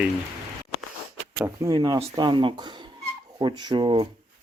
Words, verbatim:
Так, ну і наостанок хочу